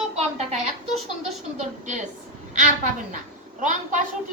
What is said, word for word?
কম টাকায় এত সুন্দর সুন্দর ড্রেস আর পাবেন না। রং পাশ